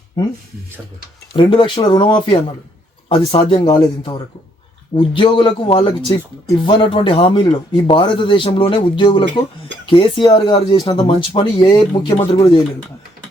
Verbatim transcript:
రెండు లక్షల రుణమాఫీ అన్నాడు, అది సాధ్యం కాలేదు ఇంతవరకు. ఉద్యోగులకు వాళ్ళకి ఇవ్వనటువంటి హామీలు ఈ భారతదేశంలోనే ఉద్యోగులకు కేసీఆర్ గారు చేసినంత మంచి పని ఏ ముఖ్యమంత్రి కూడా చేయలేదు.